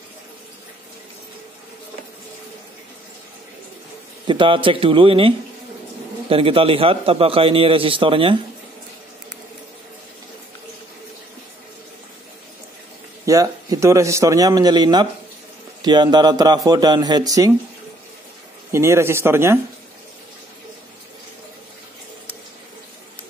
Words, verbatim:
Kita cek dulu ini dan kita lihat apakah ini resistornya. Ya, itu resistornya menyelinap di antara trafo dan heatsink. Ini resistornya.